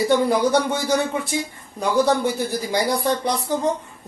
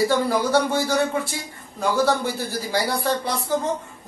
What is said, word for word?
যেহেতু আমি নগদান বই ধরে করছি, নগদান বইতে যদি মাইনাস হয় প্লাস করবো,